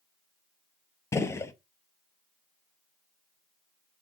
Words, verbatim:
(no speech)